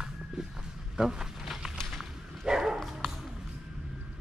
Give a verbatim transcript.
Go.